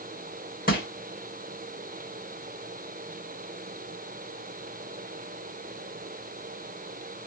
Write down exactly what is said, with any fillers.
(no speech)